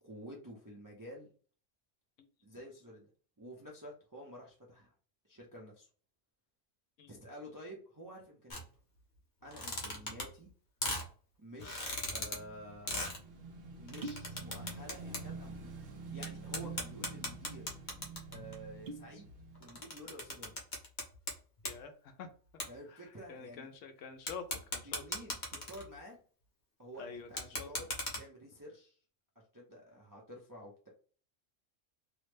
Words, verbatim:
قوته في المجال زي استاذ وليد، وفي نفس الوقت هو ما راحش فتح شركه لنفسه. تساله طيب هو عارف امكانياته. انا امكانياتي مش آه مش مؤهله ان ابقى، يعني هو كان بيقول للمدير آه سعيد والمدير بيقول له استاذ وليد. يعني الفكره يعني يعني كان شا... كان شاطر كان شاطر جميل. كنت تقعد معاه هو ايوه انت كان عشان شاطر تقعد تعمل ريسيرش عشان تبدا هترفع وبتاع،